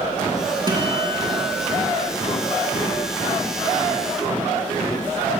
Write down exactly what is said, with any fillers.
(no speech)